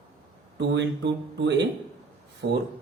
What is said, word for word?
two into two a four